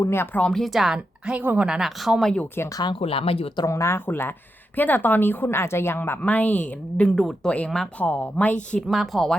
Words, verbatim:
คุณเนี่ยพร้อมที่จะให้คนคนนั้นเข้ามาอยู่เคียงข้างคุณแล้วมาอยู่ตรงหน้าคุณแล้วเพียงแต่ตอนนี้คุณอาจจะยังแบบไม่ดึงดูดตัวเองมากพอไม่คิดมากพอว่า